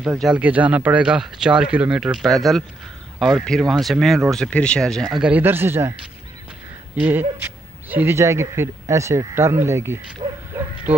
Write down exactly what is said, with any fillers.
पैदल चल के जाना पड़ेगा चार किलोमीटर पैदल, और फिर वहाँ से मेन रोड से फिर शहर जाएं। अगर इधर से जाएं ये सीधी जाएगी, फिर ऐसे टर्न लेगी, तो